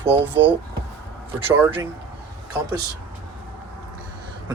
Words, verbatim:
twelve volt for charging compass.